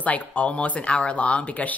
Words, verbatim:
like almost an hour long because she